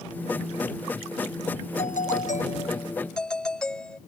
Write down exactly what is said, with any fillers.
(no speech)